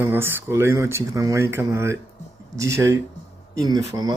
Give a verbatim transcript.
Was kolejny odcinek na moim kanale. Dzisiaj inny format.